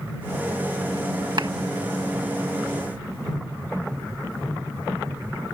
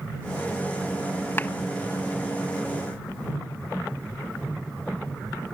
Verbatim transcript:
(no speech)